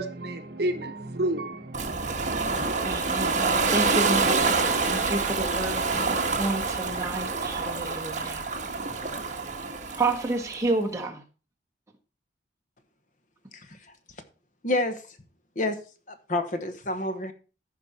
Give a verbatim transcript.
name, amen. Flow. Thank you, Jesus. Thank you for the word on tonight. Hallelujah. Prophetess Hilda. Yes, yes, Prophetess, I'm over.